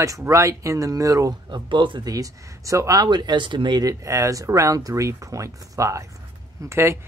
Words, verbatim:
right in the middle of both of these. So I would estimate it as around three point five. Okay.